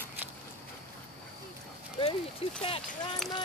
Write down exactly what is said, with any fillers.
Where are you too fat to run, Mike?